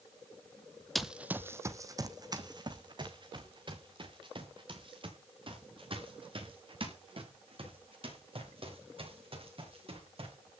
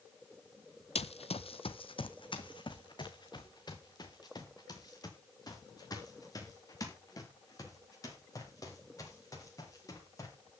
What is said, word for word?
(no speech)